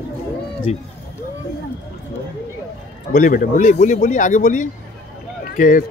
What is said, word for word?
जी बोलिए बेटा, बोलिए बोलिए बोलिए आगे बोलिए कि